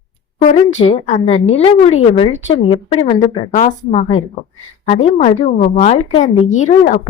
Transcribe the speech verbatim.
குறைஞ்சு அந்த நிலவுடைய வெளிச்சம் எப்படி வந்து பிரகாசமாக இருக்கும், அதே மாதிரி உங்க வாழ்க்கை அந்த இருள் அப்புறம்